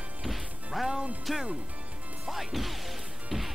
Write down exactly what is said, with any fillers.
Round two, fight!